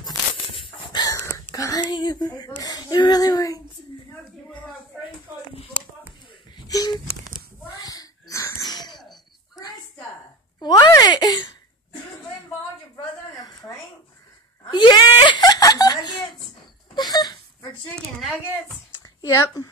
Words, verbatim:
Guys, it really works. Krista. What? You involved your brother in a prank? Yeah. For nuggets? For chicken nuggets? Yep.